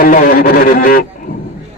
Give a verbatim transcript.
ఇవ్వబడింది.